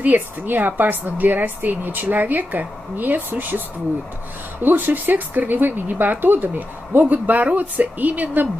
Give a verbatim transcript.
Средств, не опасных для растения человека, не существует. Лучше всех с корневыми нематодами могут бороться именно